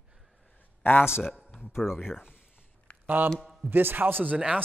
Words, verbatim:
Asset, put it over here. Um, this house is an asset.